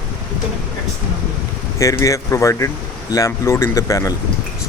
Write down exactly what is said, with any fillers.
Here we have provided lamp load in the panel.